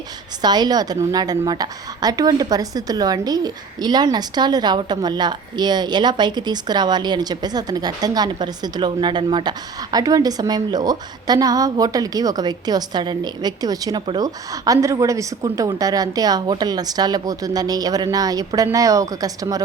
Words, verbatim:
స్థాయిలో అతను ఉన్నాడనమాట. అటువంటి పరిస్థితుల్లో అండి ఇలా నష్టాలు రావటం వల్ల ఎలా పైకి తీసుకురావాలి అని చెప్పేసి అతనికి అర్థం కాని పరిస్థితిలో ఉన్నాడనమాట. అటువంటి సమయంలో తన హోటల్కి ఒక వ్యక్తి వస్తాడండి. వ్యక్తి వచ్చినప్పుడు అందరూ కూడా విసుక్కుంటూ ఉంటారు, అంతే ఆ హోటల్ నష్టాల్లో పోతుందని. ఎవరైనా ఎప్పుడన్నా ఒక కస్టమర్